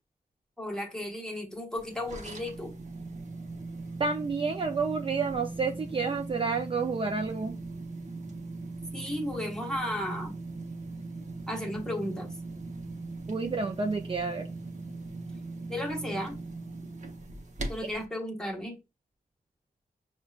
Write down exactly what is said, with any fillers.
Hola Kelly, bien, y tú un poquito aburrida, ¿y tú? También algo aburrida, no sé si quieres hacer algo, jugar algo. Sí, juguemos a, a hacernos preguntas Uy, preguntas de qué, a ver. de lo que sea, de lo que quieras preguntarme.